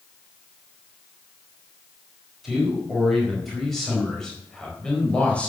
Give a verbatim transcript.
Two or even three summers have been lost